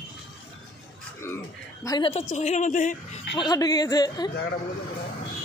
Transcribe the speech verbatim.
ভাগনা তো চোখের মধ্যে ফাঁকা ঢুকে গেছে।